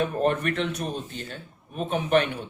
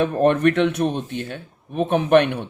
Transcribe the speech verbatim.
जब ऑर्बिटल जो होती है वो कंबाइन होती है